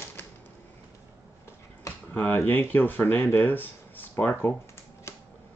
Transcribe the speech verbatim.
Uh, Yankiel Fernandez, Sparkle.